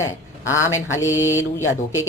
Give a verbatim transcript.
Amen. Hallelujah. Doke